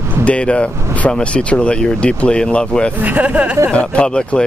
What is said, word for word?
data from a sea turtle that you were deeply in love with uh, publicly.